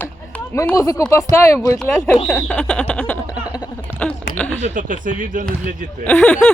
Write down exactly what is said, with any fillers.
Ми музику поставимо, буде ля-ля-ля. Не буде, тільки це відео не для дітей.